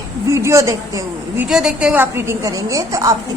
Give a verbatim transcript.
video देखते हुए video देखते हुए आप रीडिंग करेंगे तो आप